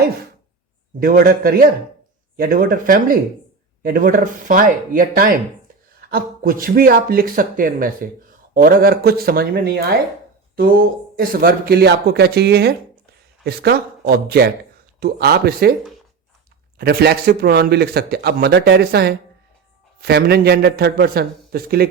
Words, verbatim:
life, devote her career, या devote her family, या devote her five या time. अब कुछ भी आप लिख सकते हैं इनमें से. और अगर कुछ समझ में नहीं आए तो इस वर्ब के लिए आपको क्या चाहिए है, इसका ऑब्जेक्ट. तो आप इसे रिफ्लेक्सिव प्रोनाउन भी लिख सकते हैं. अब मदर टेरेसा है, फेमिनिन जेंडर थर्ड पर्सन, तो इसके लिए